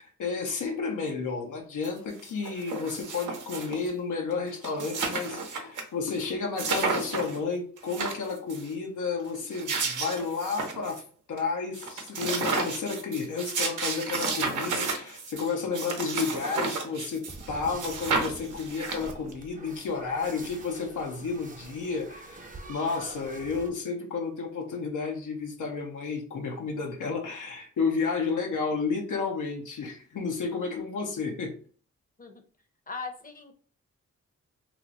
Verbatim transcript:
É sempre é melhor. Não adianta que você pode comer no melhor restaurante, mas você chega na casa da sua mãe, come aquela comida, você vai lá para trás, você lembra quando você era criança, para fazer aquela comida, você começa a lembrar dos lugares que você estava quando você comia aquela comida, em que horário, o que você fazia no dia. Nossa, eu sempre quando tenho oportunidade de visitar minha mãe e comer a comida dela, eu viajo legal, literalmente. Não sei como é que é com você. Ah, sim.